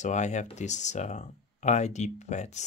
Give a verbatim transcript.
So I have this uh, I D pads